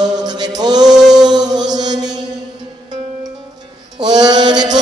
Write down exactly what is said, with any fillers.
de mes pauvres amis. Ouais,